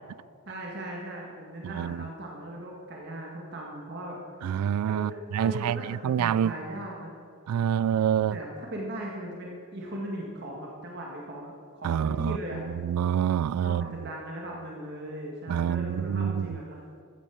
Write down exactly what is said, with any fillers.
ใช่ใช่ใช่ผมเป็นทอ่หารตามาสั่งแล้วก็ไก่ย่างต้มตำเพราะว่าแบบอ่าแฟรนไชส์ในต้มยมันขายยากนะำเออแต่ถ้าเป็นได้คือมันจะเป็นอีโคโนมิกของแบบจังหวัดหรือของขอเงพื้นที่เลยอออ่ะเออเออเรามันจะดังในระดับหนึ่งเลยใช่เออแล้วคุณภาพจริงแบบนั้น